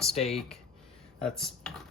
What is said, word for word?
steak. That's